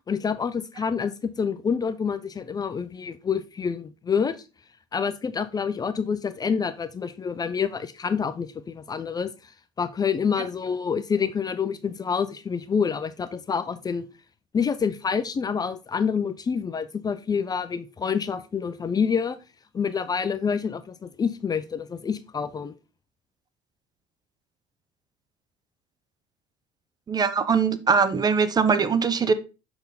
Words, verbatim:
Und ich glaube auch, das kann also, es gibt so 'n Grundort, wo man sich halt immer irgendwie wohlfühlen wird. Aber es gibt auch, glaube ich, Orte, wo sich das ändert, weil zum Beispiel bei mir war ich kannte auch nicht wirklich was anderes, war Köln immer so: „Ich sehe den Kölner Dom, ich bin zu Hause, ich fühle mich wohl.“ Aber ich glaube, das war auch aus den nicht aus den falschen, aber aus anderen Motiven, weil's super viel war wegen Freundschaften und Familie. Und mittlerweile höre ich halt auf das, was ich möchte, das, was ich brauche. Ja, und, ähm, wenn wir jetzt noch mal die Unterschiede